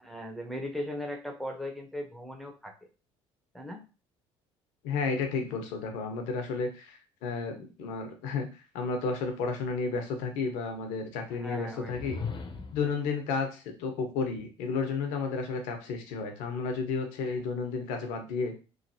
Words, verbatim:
হ্যাঁ, যে মেডিটেশনের একটা পর্যায় কিন্তু এই ভ্রমণেও থাকে, তাই না? হ্যাঁ, এটা ঠিক বলছো। দেখো আমাদের আসলে আ তোমার আমরা তো আসলে পড়াশোনা নিয়ে ব্যস্ত থাকি বা আমাদের চাকরি নিয়ে হ্যাঁ ব্যস্ত ভাই। থাকি। দৈনন্দিন কাজ তো ক করি। এগুলোর জন্য তো আমাদের আসলে চাপ সৃষ্টি হয়। তো আমরা যদি হচ্ছে এই দৈনন্দিন কাজ বাদ দিয়ে